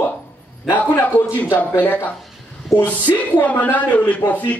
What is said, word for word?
na hakuna koti utampeleka. Usiku wa manane ulipofika